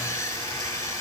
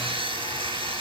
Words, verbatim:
(no speech)